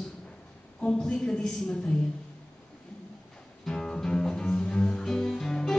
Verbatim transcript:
complicadíssima teia.